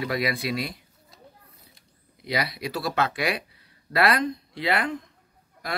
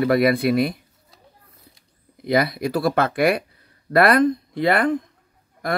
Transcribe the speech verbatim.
di bagian sini. Ya, itu kepake. Dan yang